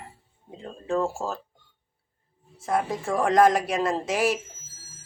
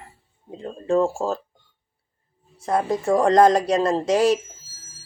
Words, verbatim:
Nilulukot. Sabi ko, lalagyan ng date.